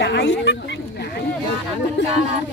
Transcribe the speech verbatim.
Chạy.